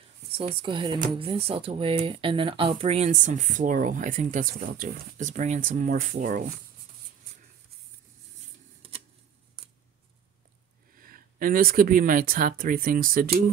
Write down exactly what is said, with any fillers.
So let's go ahead and move this out the way, and then I'll bring in some floral. I think that's what I'll do, is bring in some more floral. And this could be my top three things to do.